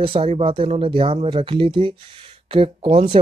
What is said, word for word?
ये सारी बातें इन्होंने ध्यान में रख ली थी कि कौन से